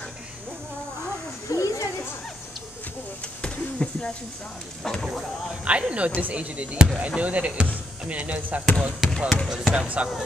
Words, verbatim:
I didn't know at this age it did either. I know that it was, I mean, I know the soccer club, or the travel soccer